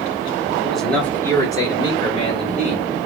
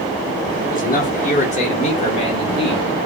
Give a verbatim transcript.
It was enough to irritate a meeker man than he.